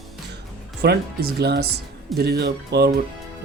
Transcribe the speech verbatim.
Front is glass. There is a power